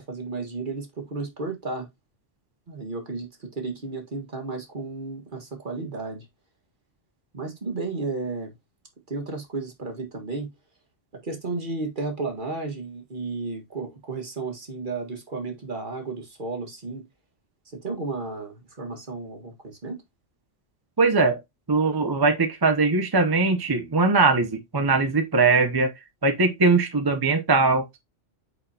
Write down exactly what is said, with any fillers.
fazendo mais dinheiro, eles procuram exportar. Aí eu acredito que eu teria que me atentar mais com essa qualidade. Mas tudo bem, é, tem outras coisas para ver também. A questão de terraplanagem e co- correção assim da, do escoamento da água, do solo, assim. Você tem alguma informação, algum conhecimento? Pois é, tu vai ter que fazer justamente uma análise, uma análise prévia, vai ter que ter um estudo ambiental,